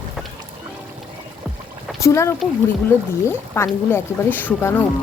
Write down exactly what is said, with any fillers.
চুলার ওপর ভুড়িগুলো দিয়ে পানিগুলো একেবারে শুকানো